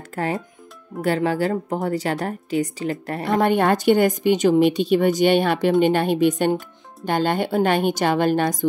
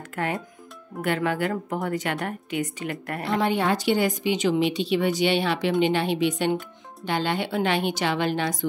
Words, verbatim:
खाएं, गर्मा गर्म बहुत ही ज़्यादा टेस्टी लगता है। हमारी आज की रेसिपी जो मेथी की भजिया, यहाँ पे हमने ना ही बेसन डाला है और ना ही चावल ना सूजी।